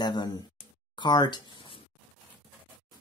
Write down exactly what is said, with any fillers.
seven card.